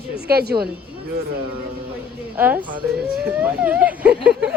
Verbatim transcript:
schedule. Your uh, uh? father is